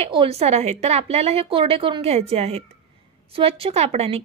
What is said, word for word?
ओलसर आहेत तर आपल्याला हे कोरडे करून घ्यायचे आहेत. स्वच्छ कापडाने